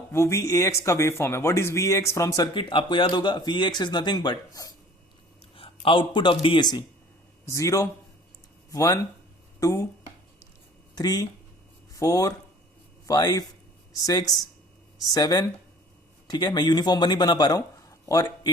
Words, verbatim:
वो V A x का wave form है। What is V A x from circuit? आपको याद होगा V A x is nothing but output of D A C, zero one two three four five six seven, ठीक है, मैं uniform नहीं बना पा रहा हूं, और